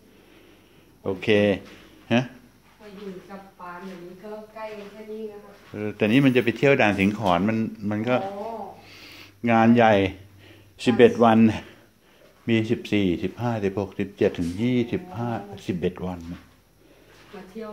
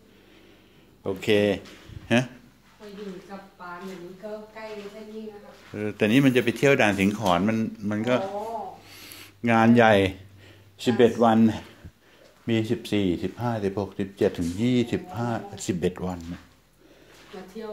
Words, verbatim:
โอเคฮะอยู่กับปานอย่างนี้ก็ใกล้แค่นี้นะครับเออแต่นี้มันจะไปเที่ยวด่านสิงขอนมันมันก็งานใหญ่สิบเอ็ดวันมีสิบสี่สิบห้าสิบหกสิบเจ็ดถึงยี่สิบห้าสิบเอ็ดวันมาเที่ยว